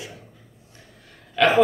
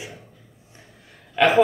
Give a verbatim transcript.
এখন